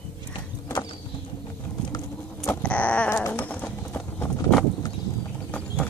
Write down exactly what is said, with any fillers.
Uh,